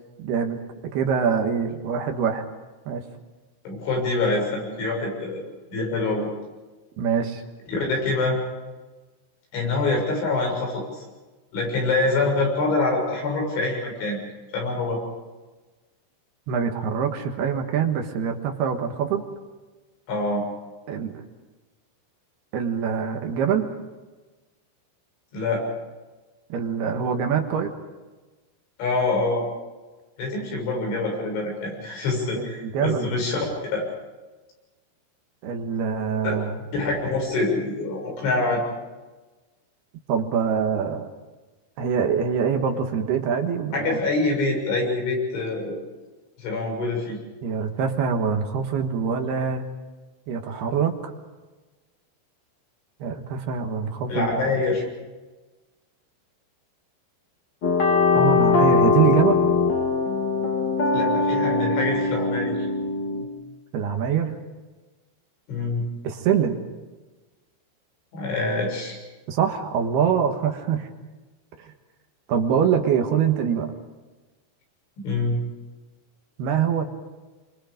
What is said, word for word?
جامد كده، ايه واحد واحد. ماشي. طب خد دي بقى يا اسطى، في واحد دي حلوة برضه. ماشي. يقول لك ايه بقى؟ انه يرتفع وينخفض، لكن لا يزال غير قادر على التحرك في اي مكان، فما هو؟ ما بيتحركش في اي مكان بس بيرتفع وبينخفض. اه. ال- ال- الجبل. لا. ال- هو جماد طيب. اه اه. هي تمشي برضه جبل، خلي بالك يعني بس. بس الجبل. مش شرط يعني. ال- لا، في حاجة مفصل مقنعة عنها. طب آه، هي هي ايه برضه في البيت عادي حاجة في أي بيت، أي بيت آه، تبقى موجودة فيه. يرتفع وينخفض ولا يتحرك. يرتفع وينخفض. العماير. اه العماير، هي دي الإجابة. لا، في حاجة، الحاجة دي في العماير. في العماير. مم. السلم. عاش. صح الله. طب بقول لك ايه، خد انت دي بقى. مم. ما هو